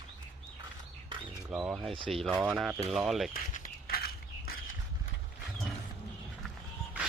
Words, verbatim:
ล้อให้สี่ล้อนะเป็นล้อเหล็ก